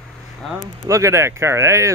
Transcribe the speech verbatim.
Huh? Look at that car. That is